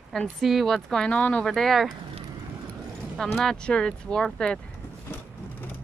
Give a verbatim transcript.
and see what's going on over there. I'm not sure it's worth it.